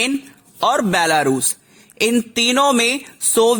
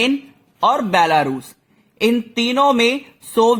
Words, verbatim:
और बेलारूस, इन तीनों में सोवियत